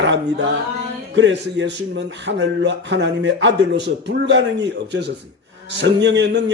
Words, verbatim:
합니다. 그래서 예수님은 하늘, 하나님의 아들로서 불가능이 없으셨어요. 성령의 능력